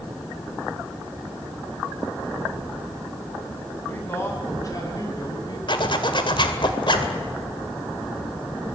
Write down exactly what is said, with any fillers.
We lost the